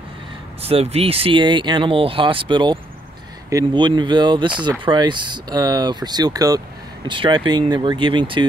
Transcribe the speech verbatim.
It's the V C A Animal Hospital in Woodinville. This is a price uh, for seal coat and striping that we're giving to